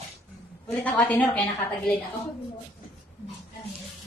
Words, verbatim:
Ulit ako, Ate Nor, kaya nakatagilid ako.